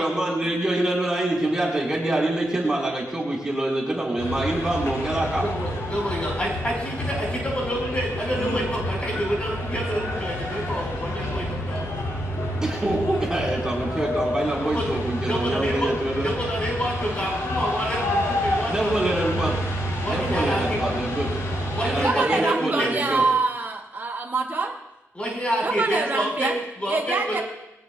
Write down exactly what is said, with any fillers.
Man, you know, I need to be at the Gadia election, like a choke kilo, the Kadam, my income, Mongalaka. I keep it, I keep up a little bit. I don't know what I can do without getting okay, I'm a kid, I'm by the way to never let them come. Never let them come. Motor? What did I